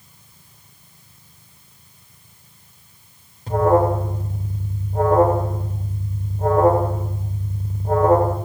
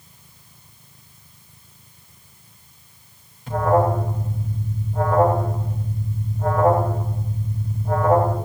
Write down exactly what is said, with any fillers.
(no speech)